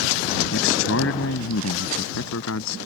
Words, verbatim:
Extraordinary meeting with the Crypto Gods